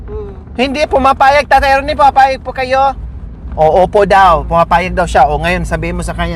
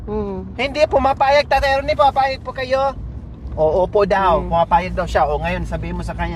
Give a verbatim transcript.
Mm. Hindi, pumapayag. Tatay Ernie, pumapayag po kayo? Oo po daw. Pumapayag daw siya. O ngayon, sabihin mo sa kanya.